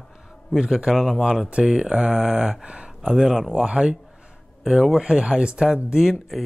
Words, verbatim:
wiilka kalena maaragtay adeeran u ahay waxay haystaan diin